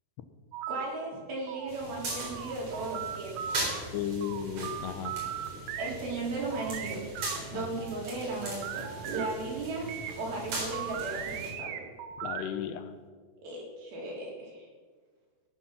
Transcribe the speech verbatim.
¿Cuál es el libro más vendido de todos los tiempos? Uh, ajá. El Señor de los Anillos, Don Quijote de la Mancha, la Biblia o Harry Potter y la Piedra Filosofal. La Biblia.